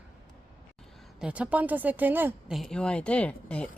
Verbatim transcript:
네, 첫 번째 세트는 네, 이 아이들 네,